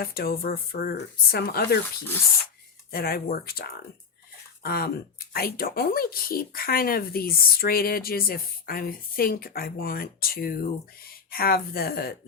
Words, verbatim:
left over for some other piece that I worked on. Um, I don't only keep kind of these straight edges if I think I want to have the